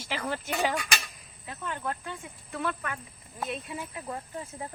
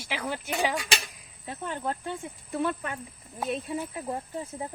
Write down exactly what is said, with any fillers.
চেষ্টা করছিলাম। দেখো আর গর্ত আছে তোমার পা, এইখানে একটা গর্ত আছে দেখো।